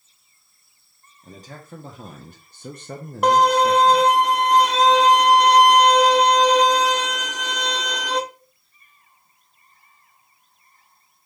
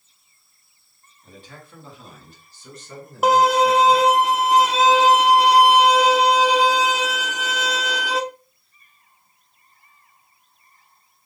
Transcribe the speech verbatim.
An attack from behind, so sudden and unexpected.